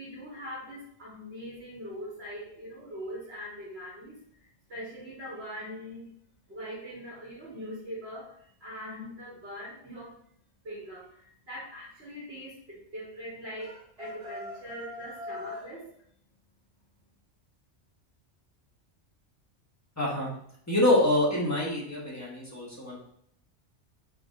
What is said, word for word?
We do have this amazing roadside, you know, rolls and biryanis, especially the one wipe in, uh, you know, newspaper and the burn your finger. That actually tastes different, like adventure plus stomach risk. Uh-huh. You know, uh, in my area, biryani is also one